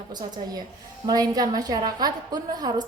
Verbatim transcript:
pusat saja, melainkan masyarakat pun harus